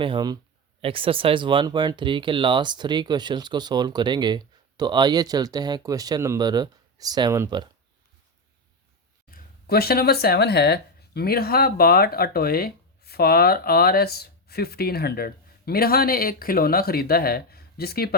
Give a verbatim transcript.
में हम exercise one point three के लास्ट थ्री क्वेश्चंस को सॉल्व करेंगे। तो आइए चलते हैं क्वेश्चन नंबर सेवन पर। क्वेश्चन नंबर सेवन है मिरहा बाट a toy for R S fifteen hundred. Mirha ने एक खिलौना ख़रीदा है जिसकी